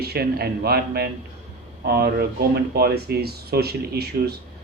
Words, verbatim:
environment or government policies, social issues.